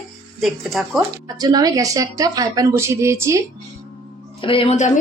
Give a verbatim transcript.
দেখতে থাকো। তার জন্য আমি গ্যাসে একটা ফ্রাই প্যান বসিয়ে দিয়েছি। এবার এর মধ্যে আমি